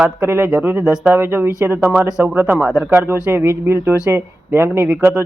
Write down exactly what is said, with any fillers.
વાત કરી લે જરૂરી દસ્તાવેજો વિશે તો તમારે સૌપ્રથમ આધાર કાર્ડ જોશે, વીજ બિલ જોશે, બેંકની વિગતો